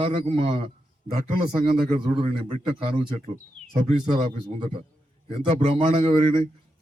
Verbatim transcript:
ఉదాహరణకు మా డాక్టర్ల సంఘం దగ్గర చూడరు, నేను పెట్టిన కానుగ చెట్లు సబ్ రిజిస్టార్ ఆఫీస్ ముందట ఎంత బ్రహ్మాండంగా పెరిగినాయి.